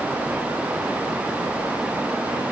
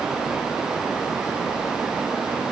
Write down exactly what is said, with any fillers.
(no speech)